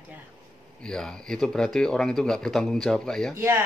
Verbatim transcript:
Ya, itu berarti orang itu nggak bertanggung jawab, Kak, ya? Iya.